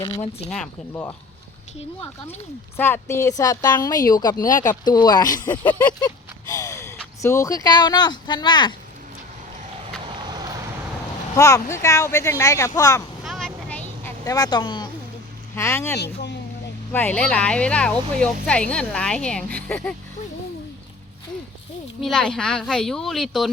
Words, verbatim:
มันสิงามขึ้นบ่ขี้งัวก็มีสติสตังไม่อยู่กับเนื้อกับตัวสู้คือเก่าเนาะท่านว่าพร้อมคือเก่าเป็นจังไดกับพร้อมแต่ว่าต้องหาเงินไหวหลายๆเวลาอพยพใส่เงินหลายแห่งมีหลายหาใครอยู่รีตน